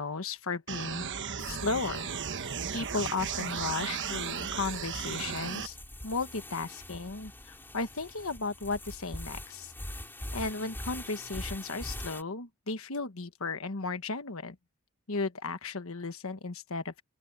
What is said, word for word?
for being slower. People often rush through conversations, multitasking, or thinking about what to say next. And when conversations are slow, they feel deeper and more genuine. You'd actually listen instead of